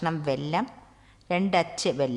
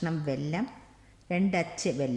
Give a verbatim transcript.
വെല്ലം, രണ്ട് അച്ച് വെല്ലം.